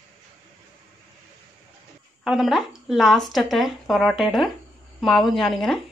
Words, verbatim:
അപ്പോൾ നമ്മുടെ ലാസ്റ്റത്തെ പൊറോട്ടയുടെ മാവും ഞാനിങ്ങനെ